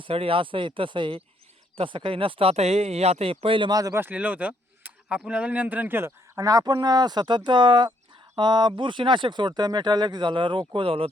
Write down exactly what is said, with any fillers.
सडी असं आहे तसं आहे तसं काही नसतं. आता हे हे आता हे पहिलं माझं बसलेलं होतं, आपण याला नियंत्रण केलं आणि आपण सतत बुरशीनाशक सोडतं, मेटॅलिक झालं, रोको झालं,